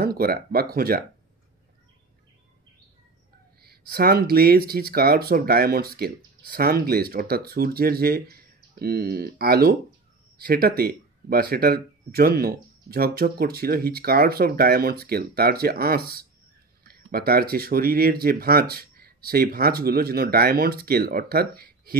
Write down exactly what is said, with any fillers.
করা বা খোঁজা। সান glazed his curves of diamond scale. San glazed অর্থাৎ সূর্যের যে আলো সেটাতে বা সেটার জন্য ঝকঝক করছিল his curves of diamond scale, তার যে আঁশ বা তার যে শরীরের যে ভাঁজ সেই ভাঁজগুলো যেন ডায়মন্ড স্কেল অর্থাৎ